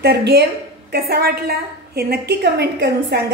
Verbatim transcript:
तर गेम कसा वाटला हे नक्की कमेंट करून सांगा।